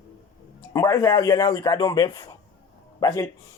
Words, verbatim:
Moi, je vais aller dans Ricardo Bef. Parce que